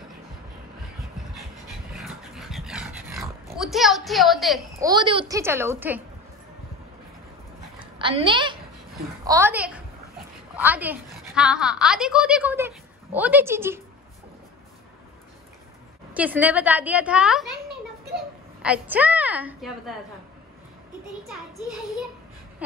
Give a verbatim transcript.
ਉੱਥੇ ਉੱਥੇ ਉਹਦੇ ਉਹਦੇ ਉੱਥੇ ਚਲੋ ਉੱਥੇ अन्ने ओ देख आ दे हाँ हाँ आ देखो देखो देख ओ दे चीजी किसने बता दिया था? अच्छा क्या बताया था कि तेरी चाची है ये